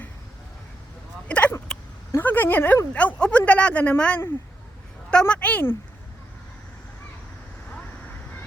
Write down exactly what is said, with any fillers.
Ito, nakaganyan. Upong dalaga naman. Tomakin.